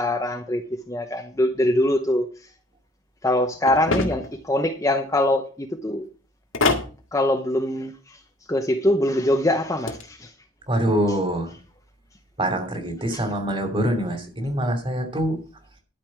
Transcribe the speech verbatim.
sekarang kritisnya kan du- dari dulu tuh. Kalau sekarang nih yang ikonik yang kalau itu tuh kalau belum ke situ belum ke Jogja apa Mas? Waduh, Parangtritis sama Malioboro nih Mas. Ini malah saya tuh